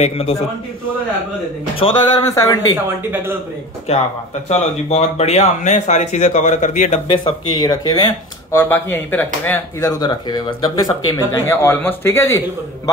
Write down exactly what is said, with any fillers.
एक में दो सौ चौदह हजार में सेवेंटी सेवेंटी बैकलर ब्रेक। क्या बात है, चलो जी बहुत बढ़िया, हमने सारी चीजें कवर कर दी है। डब्बे सबके ये रखे हुए हैं और बाकी यहीं पे रखे हुए हैं, इधर उधर रखे हुए, बस डब्बे सबके मिल जाएंगे ऑलमोस्ट। ठीक है जी।